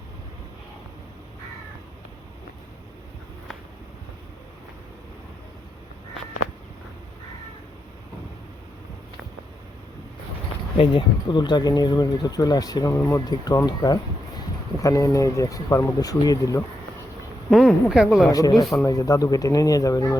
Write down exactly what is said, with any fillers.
এই যে পুতুলটাকে নিয়ে রুমের ভিতর চলে আসছি। রুমের মধ্যে একটু অন্ধকার, এখানে এনে যে সোফার মধ্যে শুইয়ে দিল। হুম মুখে আঙুল এখন এই যে দাদুকে টেনে নিয়ে যাবে রুমের